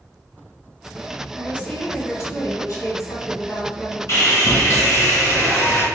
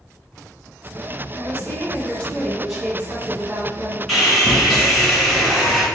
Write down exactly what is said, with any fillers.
I was thinking of your tweet which gave something about them.